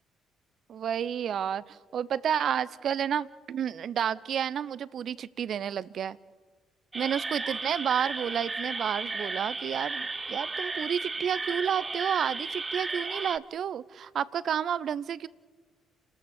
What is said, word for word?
वही यार। और पता है आजकल है ना डाकिया है ना मुझे पूरी चिट्ठी देने लग गया है। मैंने उसको इतने बार बोला, इतने बार बोला कि यार, यार तुम पूरी चिट्ठियां क्यों लाते हो, आधी चिट्ठियां क्यों नहीं लाते हो, आपका काम आप ढंग से क्यों।